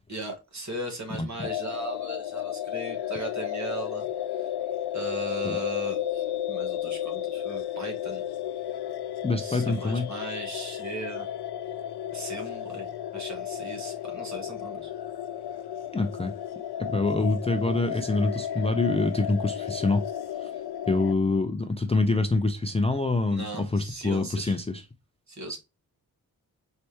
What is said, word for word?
Yeah, C, C++, Java, JavaScript, H T M L, uh, mais outras contas, Python, Deste C++, Python também? C, Assembly, achando-se isso, pá, não sei, são tantas. Ok. Epá, eu, eu até agora, é assim, durante o secundário, eu tive um curso profissional. Eu, tu também tiveste um curso profissional ou, ou Não, foste pela- por ciências. ciências? Ciências.